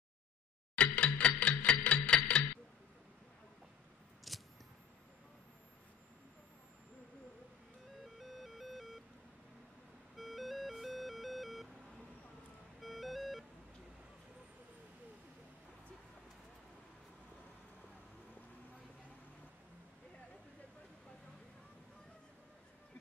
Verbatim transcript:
(no speech)